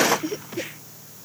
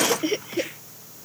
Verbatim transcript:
(no speech)